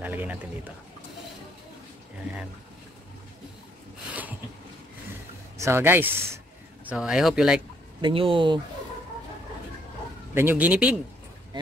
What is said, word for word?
lalagay natin dito. Yan. So guys, so I hope you like the new the new guinea pig.